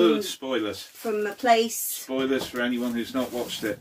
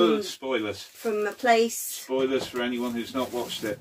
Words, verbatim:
Spoilers. From the place. Spoilers for anyone who's not watched it.